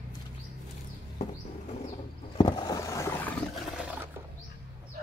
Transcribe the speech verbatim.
(no speech)